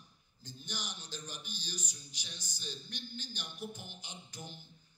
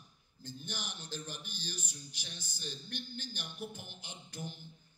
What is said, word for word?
Minyano Eradi Yesu Nchense, Midni Yankopon Adom,